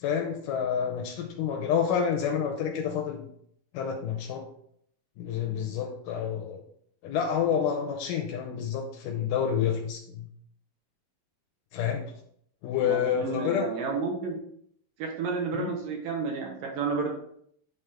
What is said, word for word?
فاهم؟ فماتشات تكون مؤجله، هو فعلا زي ما انا قلت لك كده فاضل ثلاث ماتشات بالظبط، او لا هو ماتشين كمان بالظبط في الدوري ويخلص. فاهم؟ و- المفروض ان فبيراميدز يعني هي ممكن في احتمال ان بيراميدز يكمل، يعني في احتمال ان بيراميدز